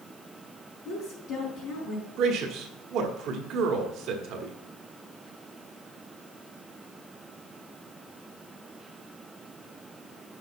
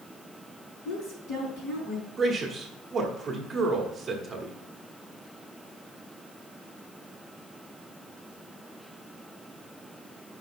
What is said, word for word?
Looks don't count with... Gracious, what a pretty girl, said Tubby.